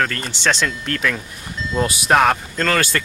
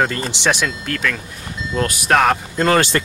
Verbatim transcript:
The incessant beeping will stop. You'll notice the